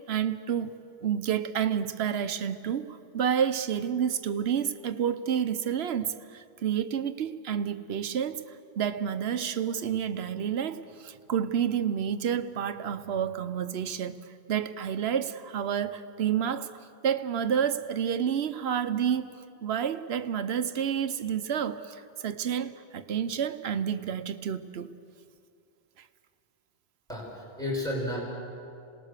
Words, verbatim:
and to get an inspiration too by sharing the stories about the resilience, creativity, and the patience that mother shows in your daily life could be the major part of our conversation that highlights our remarks that mothers really are the why that Mother's Day is deserve such an attention and the gratitude too. It's a